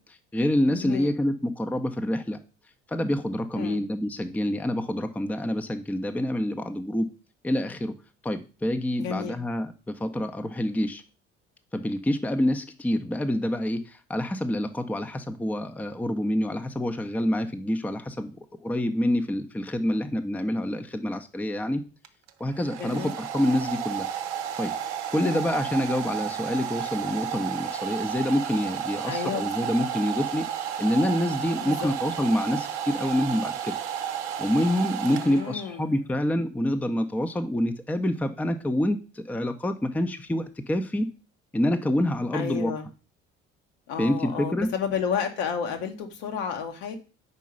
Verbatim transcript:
غير الناس اللي هي إمم. كانت مُقرّبة في الرحلة، فده بياخد رقمي، إمم. ده بيسجّلني، أنا باخد رقم ده، أنا باسجّل ده، بنعمل لبعض جروب إلى آخره. طيب باجي جميل. بعدها بفترة أروح الجيش، فبالجيش باقابل ناس كتير، باقابل ده بقى إيه، على حسب العلاقات وعلى حسب هو آآ قُربه منّي وعلى حسب هو شغّال معايا في الجيش وعلى حسب قريّب منّي في ال في الخدمة اللي إحنا بنعملها والّا لأ، الخدمة العسكرية يعني وهكذا، فأنا باخد جميل. أرقام الناس دي كُلّها. طيب كل ده بقى عشان أجاوب على سؤالِك وأوصل للنقطة المفصلية، إزاي ده ممكن ي يأثّر أو أيوه. إزاي ده ممكن يضيف لي، إن أنا الناس دي ممكن بالضبط. أتواصل مع ناس كتير أوي منهم بعد كده، ومنهم ممكن يبقى إمم. صحابي فعلًا ونقدر نتواصل ونتقابل، فابقى أنا كوّنت علاقات ما كانش في وقت كافي إن أنا أكوّنها على أرض الواقع. أيوه. فهمتِ آه، آه، الفكرة؟ بسبب الوقت أو قابلته بسرعة أو حاجة؟